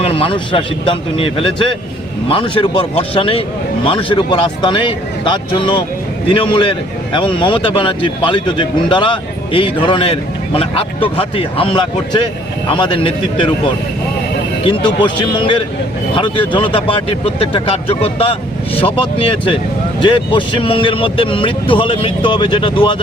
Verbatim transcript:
মানুষরা সিদ্ধান্ত নিয়ে ফেলেছে, মানুষের উপর ভরসা নেই, মানুষের উপর আস্থা নেই। তার জন্য তৃণমূলের এবং মমতা ব্যানার্জির পালিত যে গুন্ডারা এই ধরনের মানে আত্মঘাতী হামলা করছে আমাদের নেতৃত্বের উপর। কিন্তু পশ্চিমবঙ্গের ভারতীয় জনতা পার্টির প্রত্যেকটা কার্যকর্তা শপথ নিয়েছে যে পশ্চিমবঙ্গের মধ্যে মৃত্যু হলে মৃত্যু হবে, যেটা দু